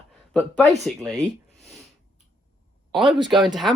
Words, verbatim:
But basically, I was going to Hamilton